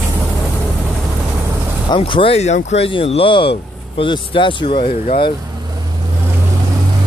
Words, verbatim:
I'm crazy. I'm crazy in love for this statue right here, guys.